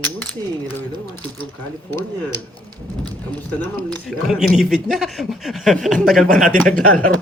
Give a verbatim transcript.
Buting, hello-hello mga Sugpong California. Kamusta na, Ma'am Liz? Kung inipit niya, ang tagal pa natin naglalaro.